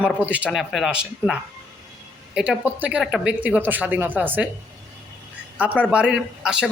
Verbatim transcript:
আমার প্রতিষ্ঠানে আপনারা আসেন না। এটা প্রত্যেকের একটা ব্যক্তিগত স্বাধীনতা আছে। আপনার বাড়ির আশেপাশে